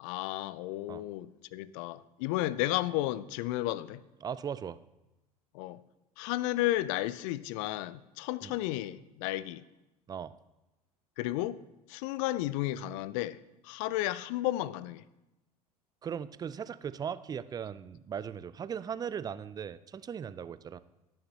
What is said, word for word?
아 어. 오 재밌다. 이번엔 내가 한번 질문해 봐도 돼? 아 좋아, 좋아. 어. 하늘을 날 수 있지만 음. 천천히 날기. 어. 그리고 순간 이동이 가능한데 하루에 한 번만 가능해. 그럼 그 살짝 그 정확히 약간 말 좀 해줘. 하긴 하늘을 나는데 천천히 난다고 했잖아.